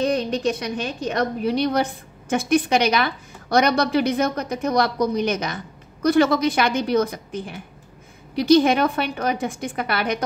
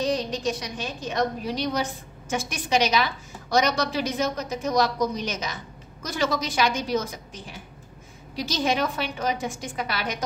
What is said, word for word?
ये इंडिकेशन है कि अब यूनिवर्स जस्टिस करेगा और अब अब जो डिजर्व करते थे वो आपको मिलेगा। कुछ लोगों की शादी भी हो सकती है क्योंकि हेरोफेंट और जस्टिस का कार्ड है। तो